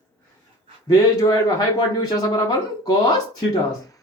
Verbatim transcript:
base divide by hypotenuse बराबर cos theta